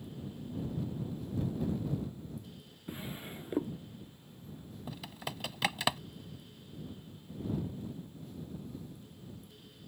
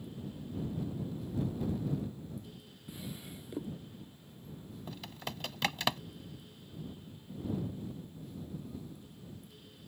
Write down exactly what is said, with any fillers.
(no speech)